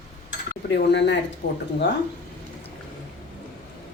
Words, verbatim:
இப்படி ஒன்றா எடுத்து போட்டுங்க.